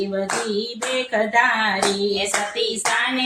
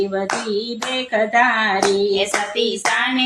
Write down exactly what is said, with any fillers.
સતી દેખધારી સતી સાને